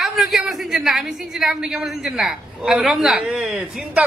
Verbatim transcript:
আপনি কি আমার চিনছেন না? আমি চিনছি না, আপনি কি আমার চিনছেন না? আমি রমজান চিন্তা